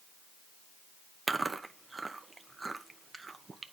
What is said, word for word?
(no speech)